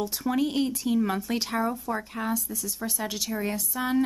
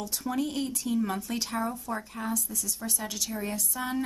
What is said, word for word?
twenty eighteen monthly tarot forecast. This is for Sagittarius Sun,